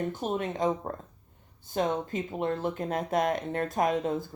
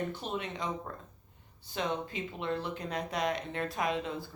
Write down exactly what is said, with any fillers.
including Oprah. So people are looking at that and they're tired of those